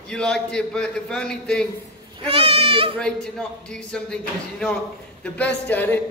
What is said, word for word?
you liked it, but if anything, never be afraid to not do something because you're not the best at it.